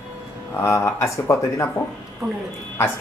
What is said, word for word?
আজকে কত দিন আপু? পনেরো দিন। আজকে